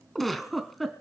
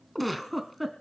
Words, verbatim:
(no speech)